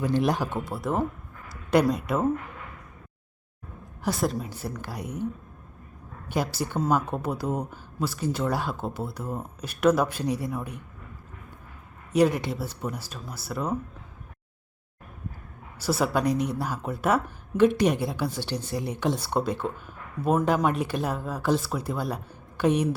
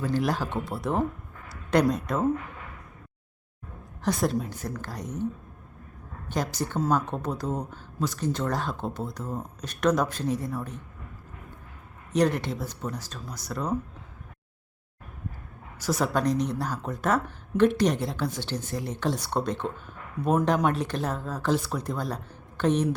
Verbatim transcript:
ಇವನ್ನೆಲ್ಲ ಹಾಕೋಬೋದು. ಟೊಮೆಟೊ, ಹಸಿರು ಮೆಣಸಿನ್ಕಾಯಿ, ಕ್ಯಾಪ್ಸಿಕಮ್ ಹಾಕೋಬೋದು, ಮುಸ್ಕಿನ ಜೋಳ ಹಾಕೋಬೋದು. ಎಷ್ಟೊಂದು ಆಪ್ಷನ್ ಇದೆ ನೋಡಿ. ಎರಡು ಟೇಬಲ್ ಸ್ಪೂನಷ್ಟು ಮೊಸರು. ಸೊ ಸ್ವಲ್ಪ ನೀರನ್ನ ಹಾಕ್ಕೊಳ್ತಾ ಗಟ್ಟಿಯಾಗಿರೋ ಕನ್ಸಿಸ್ಟೆನ್ಸಿಯಲ್ಲಿ ಕಲಿಸ್ಕೋಬೇಕು. ಬೋಂಡ ಮಾಡಲಿಕ್ಕೆಲ್ಲ ಕಲಿಸ್ಕೊಳ್ತೀವಲ್ಲ, ಕೈಯಿಂದ